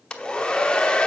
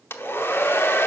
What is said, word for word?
(no speech)